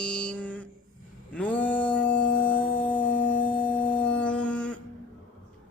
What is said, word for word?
نون